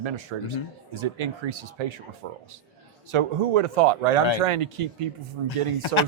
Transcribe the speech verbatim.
administrators mm-hmm. is it increases patient referrals. So who would have thought, right? I'm right. trying to keep people from getting so